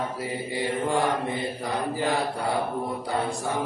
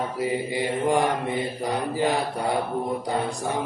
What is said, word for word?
ติเอวะเมตัญญาตาภูตังสัม